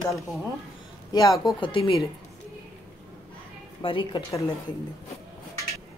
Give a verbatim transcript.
पोहूं या को कोथिंबीर बारीक कट कर लेते हैं।